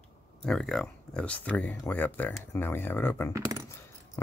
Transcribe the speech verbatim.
There we go. It was three way up there, and now we have it open.